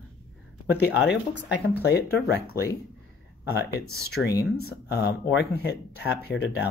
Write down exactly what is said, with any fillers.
With the audiobooks, I can play it directly. Uh, it streams, um, or I can hit tap here to download.